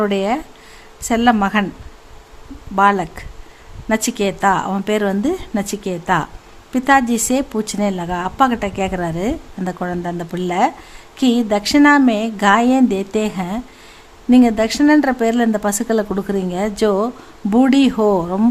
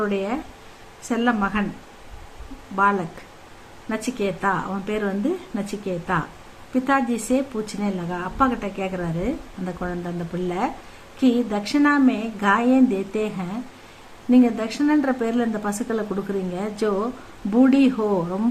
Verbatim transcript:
அவருடைய செல்ல மகன் பாலக் நச்சிகேதா, அவன் பேர் வந்து நச்சிகேதா. பிதாஜி சே பூச்சனே லகா, அப்பா கிட்ட கேட்குறாரு அந்த குழந்தை, அந்த பிள்ளை, கி தட்சிணாமே காயன் தேத்தே ஹேன், நீங்கள் தட்சிணன்ற பேரில் இந்த பசுக்களை கொடுக்குறீங்க, ஜோ பூடி ஹோ, ரொம்ப